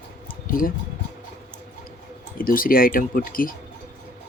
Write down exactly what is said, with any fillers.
ठीक है, ये दूसरी आइटम पुट की।